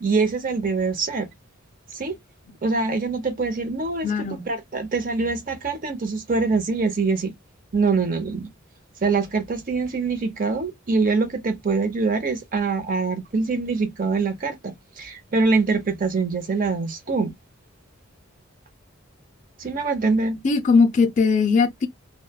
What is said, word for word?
Y ese es el deber ser, ¿sí? O sea, ella no te puede decir, no, es que tu Claro. carta, te salió esta carta, entonces tú eres así y así y así. No, no, no, no, no. O sea, las cartas tienen significado y ella lo que te puede ayudar es a, a darte el significado de la carta, pero la interpretación ya se la das tú. ¿Sí me va a entender? Sí, como que te deje a ti.